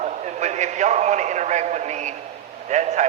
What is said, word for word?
But if y'all want to interact with me, that type